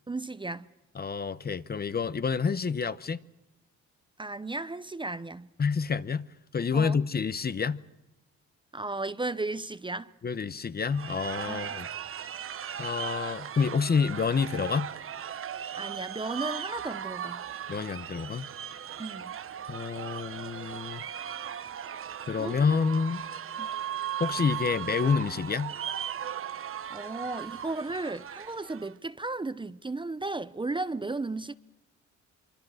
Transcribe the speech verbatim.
음식이야. 어, 오케이. 그럼 이거 이번에는 한식이야 혹시? 아니야, 한식이 아니야. 한식 아니야? 그럼 이번에도 어, 혹시 일식이야? 어, 이번에도 일식이야. 이번에도 일식이야? 어, 어, 어, 그럼 혹시 면이 들어가? 아니야, 면은 하나도 안 들어가. 면이 안 들어가? 응. 음, 그러면 혹시 이게 매운 음식이야? 어, 이거를 한국에서 맵게 파는 데도 있긴 한데, 원래는 매운 음식이